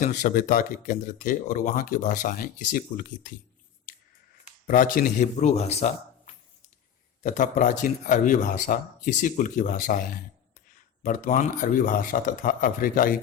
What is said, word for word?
प्राचीन सभ्यता के केंद्र थे और वहाँ की भाषाएं इसी कुल की थी। प्राचीन हिब्रू भाषा तथा प्राचीन अरबी भाषा इसी कुल की भाषाएं हैं। वर्तमान अरबी भाषा तथा अफ्रीका की